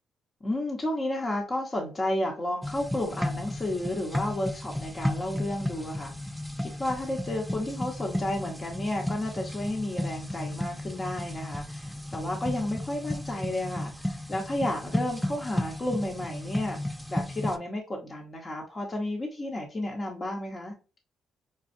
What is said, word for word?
อืมช่วงนี้นะคะก็สนใจอยากลองเข้ากลุ่มอ่านหนังสือหรือว่าเวิร์กช็อปในการเล่าเรื่องดูอะค่ะคิดว่าถ้าได้เจอคนที่เขาสนใจเหมือนกันเนี่ยก็น่าจะช่วยให้มีแรงใจมากขึ้นได้นะคะแต่ว่าก็ยังไม่ค่อยมั่นใจเลยค่ะแล้วถ้าอยากเริ่มเข้าหากลุ่มใหม่ๆเนี่ยแบบที่เราเนี่ยไม่กดดันนะคะพอจะมีวิธีไหนที่แนะนำบ้างไหมคะ